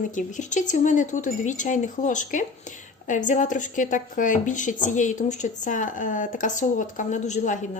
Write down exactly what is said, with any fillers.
Гірчиці у мене тут дві чайних ложки. Взяла трошки так більше цієї, тому що ця така солодка, вона дуже лагідна.